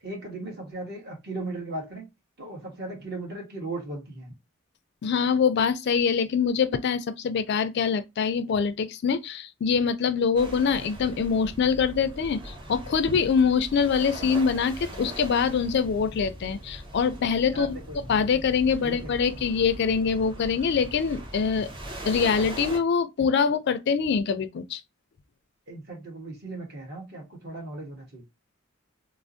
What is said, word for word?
एक दिन में सबसे ज्यादा किलोमीटर की बात करें तो सबसे ज्यादा किलोमीटर की रोड्स बनती हैं। हाँ वो बात सही है, लेकिन मुझे पता है सबसे बेकार क्या लगता है ये पॉलिटिक्स में। ये मतलब लोगों को ना एकदम इमोशनल कर देते हैं, और खुद भी इमोशनल वाले सीन बना के उसके बाद उनसे वोट लेते हैं। और पहले तो यार देखो, तो वादे करेंगे बड़े बड़े कि ये करेंगे वो करेंगे, लेकिन रियलिटी में वो पूरा वो करते नहीं है कभी कुछ। इनफैक्ट देखो इसीलिए मैं कह रहा हूँ कि आपको थोड़ा नॉलेज होना चाहिए।